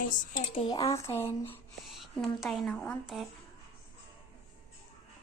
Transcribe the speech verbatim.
Guys, ito yung akin. Inom tayo ng konti.